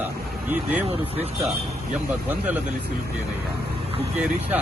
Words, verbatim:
ಈ ದೇವರು ಶ್ರೇಷ್ಠ ಎಂಬ ಗೊಂದಲದಲ್ಲಿ ಸಿಲುಕಿಯನಯ್ಯ. ಹುಕ್ಕೇರಿ ಶಾ